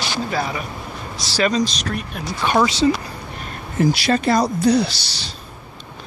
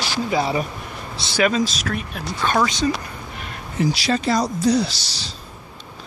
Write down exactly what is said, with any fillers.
Nevada, seventh Street and Carson, and check out this.